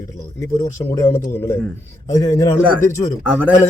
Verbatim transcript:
ഇനിയിപ്പോ ഒരു വർഷം കൂടെയാണ് തോന്നുന്നു അല്ലേ? അത് കഴിഞ്ഞാൽ ആളുകൾ തിരിച്ചു വരും. അവിടെ